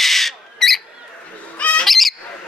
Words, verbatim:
(no speech)